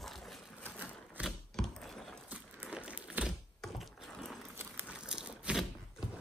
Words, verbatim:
(no speech)